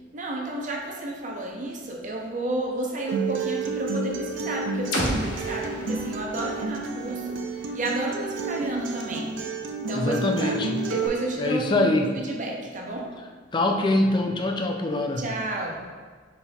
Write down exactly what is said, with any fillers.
Não, então já que você me falou isso, eu vou, vou sair um pouquinho aqui para eu poder pesquisar, porque eu sou muito pesquisada, porque assim, eu adoro Renato Russo e adoro música italiana também. Então, exatamente. Depois eu te dou é um feedback, tá bom? Tá ok, então tchau, tchau por hora. Tchau.